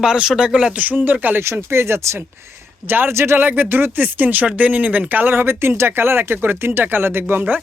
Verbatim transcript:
বারোশো টাকা হলে এত সুন্দর কালেকশন পেয়ে যাচ্ছেন। যার যেটা লাগবে দ্রুত স্ক্রিনশট দিয়ে নিয়ে নেবেন। কালার হবে তিনটা কালার, এক এক করে তিনটা কালার দেখবো আমরা।